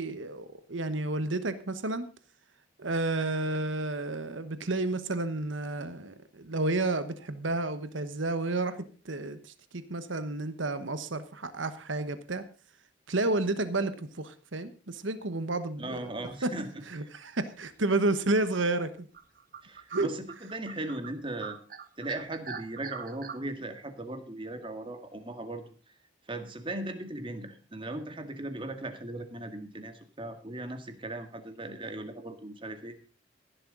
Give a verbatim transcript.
يعني والدتك مثلا آه، بتلاقي مثلا آه، لو هي بتحبها او بتعزها وهي راحت تشتكيك مثلا ان انت مقصر في حقها في حاجة بتاع، تلاقي والدتك بقى اللي بتنفخك، فاهم؟ بس بينكم وبين بعض ب... اه اه. تبقى تمثيلية صغيرة كده. بس ده صدقني حلو ان انت تلاقي حد بيراجع وراك وهي تلاقي حد برضه بيراجع وراها، امها برضه. فصدقني ده البيت اللي بينجح، ان لو انت حد كده بيقول لك لا خلي بالك منها دي بنت ناس وبتاع، وهي نفس الكلام، حد لا لا يقول لها برضه مش عارف ايه.